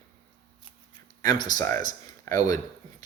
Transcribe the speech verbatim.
emphasize, I would